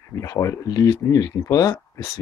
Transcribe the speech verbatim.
Vi har liten innvirkning på det. Hvis